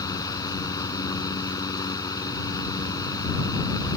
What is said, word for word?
(no speech)